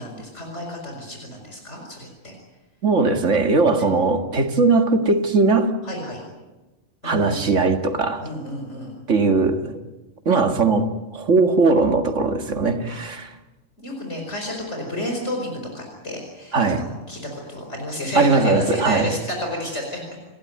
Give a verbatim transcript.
なんです、考え方の一部なんですか、それって。そうですね。要はその哲学的なはいはい。話し合いとかうんうんうん。っていう、まあその方法論のところですよね。よくね、会社とかでブレインストーミングとかって、あの、はい。聞いたことありますよね。あります、あります。あります。はい。知ったかぶりしちゃって。